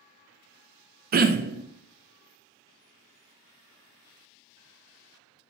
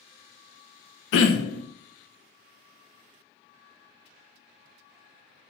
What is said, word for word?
(no speech)